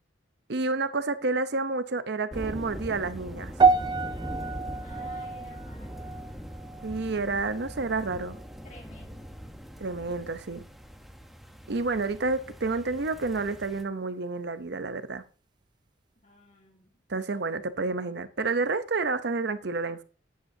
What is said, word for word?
Y una cosa que él hacía mucho era que él mordía a las niñas. Y era, no sé, era raro. Tremendo, sí. Y bueno, ahorita tengo entendido que no le está yendo muy bien en la vida, la verdad. Entonces, bueno, te puedes imaginar. Pero de resto era bastante tranquilo la infancia.